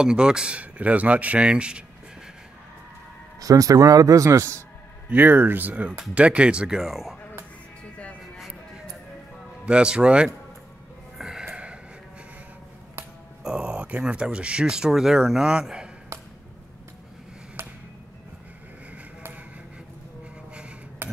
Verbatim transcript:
Books, it has not changed since they went out of business years, uh, decades ago. That was two thousand eight or two thousand twelve. That's right. Oh, I can't remember if that was a shoe store there or not.